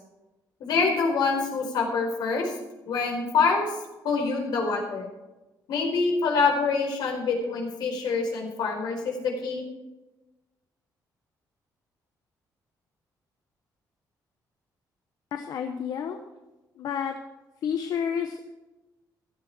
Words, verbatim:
They're the ones who suffer first when farms pollute the water. Maybe collaboration between fishers and farmers is the key. That's ideal, but fishers